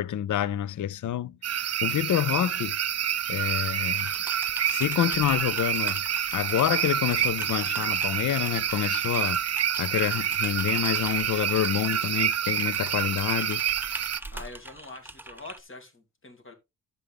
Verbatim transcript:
oportunidade na seleção. O Vitor Roque, é, se continuar jogando agora que ele começou a deslanchar no Palmeiras, né, começou a, a querer render, mas é um jogador bom também, que tem muita qualidade. Ah, eu já não acho o Vitor Roque, você acha que tem muita qualidade?